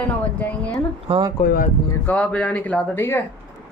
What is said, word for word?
नौ बज जाएंगे है ना। हाँ कोई बात नहीं है, कबाब बिरयानी खिला दो ठीक है।